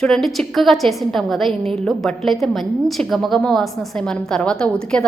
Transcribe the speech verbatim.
చూడండి చిక్కగా చేసింటాం కదా ఈ నీళ్ళు, బట్టలు అయితే మంచి గమగమ వాసన వస్తాయి. మనం తర్వాత ఉతికేదా